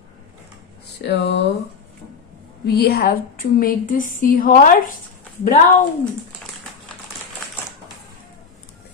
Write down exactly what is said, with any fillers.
So we have to make this seahorse brown.